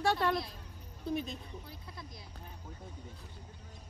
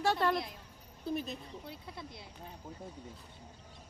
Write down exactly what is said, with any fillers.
দাও তাহলে তুমি দেখো পরীক্ষাটা দিয়ে হ্যাঁ পরীক্ষা দিতে